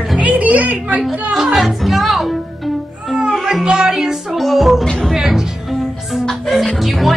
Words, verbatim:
eighty-eight, my God, let's go. Oh, my body is so old compared to yours. Do you want